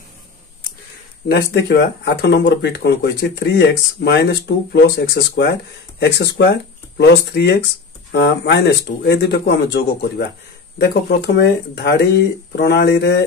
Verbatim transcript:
Next देखिबा आठ number bit कोन कहिछि three x minus two plus x square x square plus three x minus two ए दुटा को हम जोग करबा। देखो प्रथमे धाड़ी प्रणाली रे